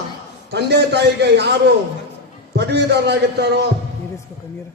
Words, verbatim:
ತಂದೆ ತಾಯಿಗೆ ಯಾರು ಪದವೀಧರರಾಗಿರ್ತಾರೋ